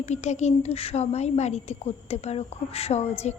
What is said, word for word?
পিঠা কিন্তু সবাই বাড়িতে করতে পারো খুব সহজে।